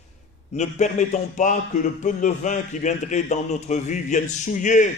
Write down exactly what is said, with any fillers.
Ne permettons pas que le peu de levain qui viendrait dans notre vie vienne souiller